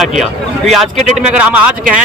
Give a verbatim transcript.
किया। क्योंकि आज के डेट में अगर हम आज कहें